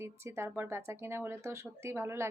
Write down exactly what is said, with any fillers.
দিচ্ছি। তারপর বেচা কেনা হলে তো সত্যিই ভালো লাগে।